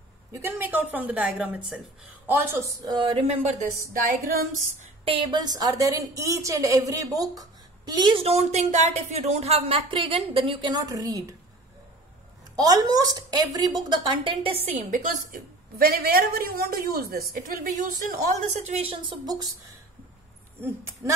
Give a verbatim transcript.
You can make out from the diagram itself. Also, uh, remember this, diagrams, tables are there in each and every book. Please don't think that if you don't have McCragen, then you cannot read. Almost every book, the content is same, because when, wherever you want to use this, it will be used in all the situations. So books,